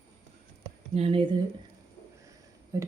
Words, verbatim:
ഞാനിത് ഒരു